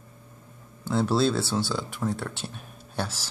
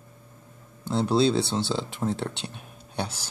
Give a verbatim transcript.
I believe this one's a twenty thirteen. Yes.